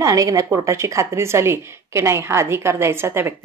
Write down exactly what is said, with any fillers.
आणि कोर्टाची खात्री झाली की नाही हा अधिकार द्यायचा त्या व्यक्ती